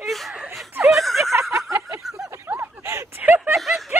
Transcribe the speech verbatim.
Do it again. Do it again.